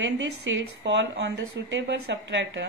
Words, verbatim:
When these seeds fall on the suitable substratum,